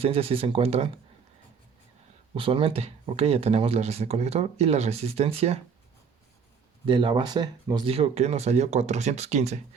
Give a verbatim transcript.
resistencias sí se encuentran usualmente. Ok, ya tenemos la resistencia del colector y la resistencia de la base nos dijo que nos salió cuatrocientos quince.